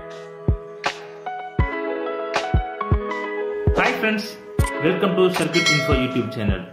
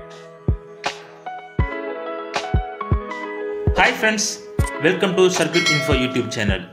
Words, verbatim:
Hi friends, welcome to Circuit Info YouTube channel.